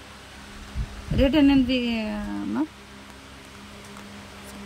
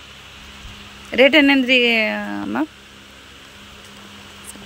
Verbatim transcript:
Rate ಏನೇನ್ರಿ ಅಮ್ಮ?